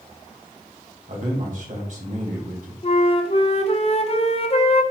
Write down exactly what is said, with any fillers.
I bent my straps immediately to